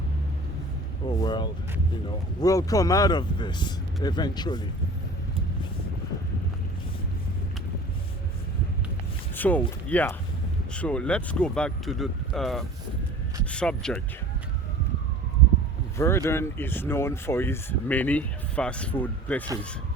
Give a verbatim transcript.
Oh well, you know, we'll come out of this eventually. So yeah, so let's go back to the uh, subject. Verdun is known for its many fast food places.